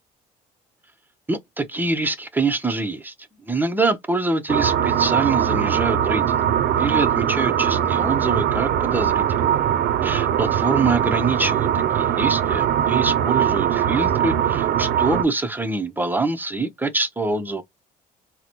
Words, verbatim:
Ну, такие риски, конечно же, есть. Иногда пользователи специально занижают рейтинг или отмечают частные отзывы как подозрительные. Платформы ограничивают такие действия и используют фильтры, чтобы сохранить баланс и качество отзывов.